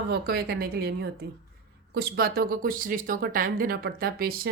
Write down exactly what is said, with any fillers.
Walk away करने के लिए नहीं होती। कुछ बातों को, कुछ रिश्तों को टाइम देना पड़ता है, पेशेंस